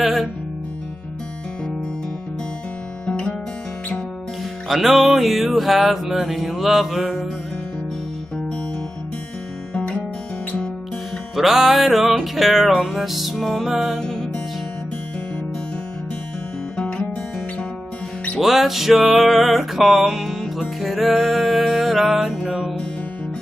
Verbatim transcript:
I know you have many lovers, but I don't care on this moment. What's your complicated, I know.